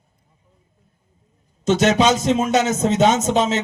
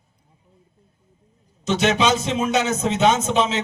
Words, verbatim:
तो जयपाल सिंह मुंडा ने संविधान सभा में